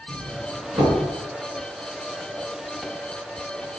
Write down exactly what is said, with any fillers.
(no speech)